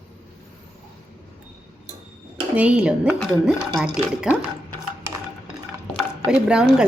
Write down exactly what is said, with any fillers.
നെയ്യിലൊന്ന് ഇതൊന്ന് വാട്ടിയെടുക്കാം. ഒരു brown colour